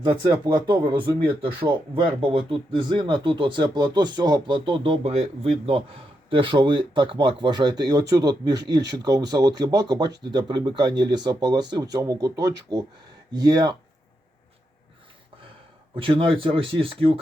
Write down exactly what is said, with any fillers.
на це плато, ви розумієте, що вербова тут низина, тут оце плато, з цього плато добре видно те, що ви так мак вважаєте. І оцю тут між Ільченковим і Солодким Балком, бачите, для примикання лісополоси в цьому куточку є, починаються російські